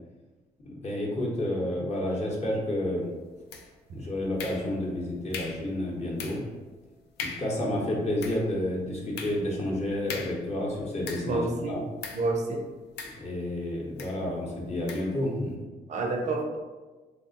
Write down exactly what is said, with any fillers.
Ben écoute, euh, voilà, j'espère que j'aurai l'occasion de visiter la Chine bientôt. En tout cas, ça m'a fait plaisir de discuter, d'échanger avec toi sur ces destinations-là. Moi aussi. Et voilà, on se dit à bientôt. Ah d'accord.